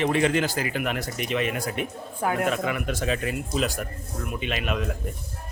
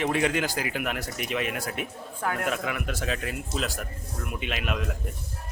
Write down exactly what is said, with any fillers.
एवढी गर्दी नसते रिटर्न जाण्यासाठी किंवा येण्यासाठी. नंतर अकरा नंतर सगळ्या ट्रेन फुल असतात, फुल मोठी लाईन लावावी लागते.